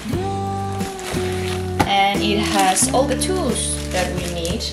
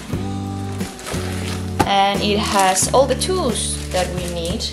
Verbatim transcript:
And it has all the tools that we need